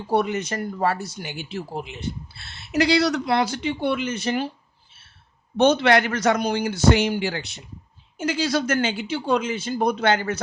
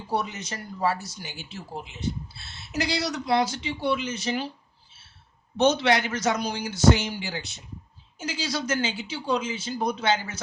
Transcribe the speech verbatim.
correlation, what is negative correlation. In the case of the positive correlation, both variables are moving in the same direction. In the case of the negative correlation, both variables